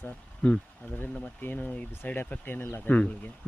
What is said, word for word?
sir ಅದರಿಂದ ಮತ್ತೇನು ಇದು ಸೈಡ್ ಎಫೆಕ್ಟ್ ಏನಿಲ್ಲ ಗಾಡಿಗಳಿಗೆ